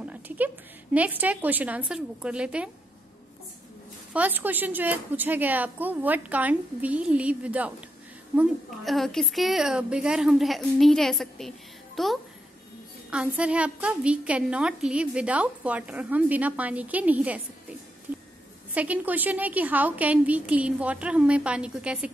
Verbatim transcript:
होना, ठीक है। नेक्स्ट है क्वेश्चन आंसर, वो कर लेते हैं। फर्स्ट क्वेश्चन जो है पूछा गया है आपको, what can't we live without, हम किसके बगैर हम रह, नहीं रह सकते। तो आंसर है आपका we can not live without water, हम बिना पानी के नहीं रह सकते। सेकेंड क्वेश्चन है कि how can we clean water, हमें पानी को कैसे